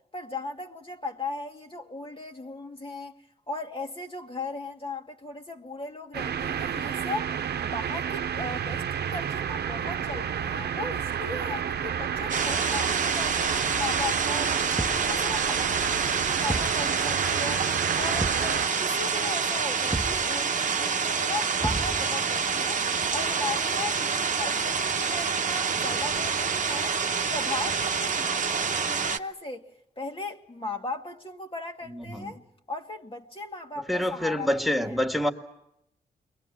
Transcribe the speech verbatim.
पर जहाँ तक मुझे पता है ये जो ओल्ड एज होम्स हैं और ऐसे जो घर हैं जहाँ पे थोड़े से बूढ़े लोग रहते हैं, ये सब बाहर के वेस्टर्न कल्चर में बहुत चलते हैं। वो इसलिए है क्योंकि बच्चे थोड़े से माँ बाप को पहले माँ बाप बच्चों को बड़ा करते हैं हम्म। और फिर बच्चे माँ बाप को फिर फिर संभालना शुरू बच्चे करते बच्चे हैं।